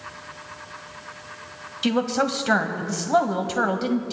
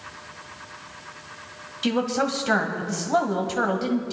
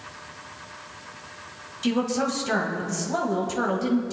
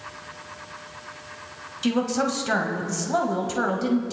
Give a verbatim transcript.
She looked so stern that the Slow Little Turtle didn't